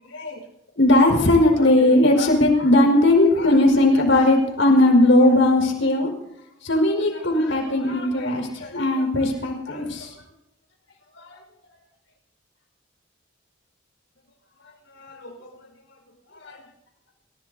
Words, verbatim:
Definitely, it's a bit daunting when you think about it on a global scale. So many competing interests and perspectives.